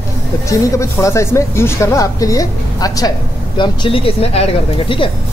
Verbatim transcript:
तो चीनी का भी थोड़ा सा इसमें यूज करना आपके लिए अच्छा है। तो हम चिली के इसमें ऐड कर देंगे, ठीक है।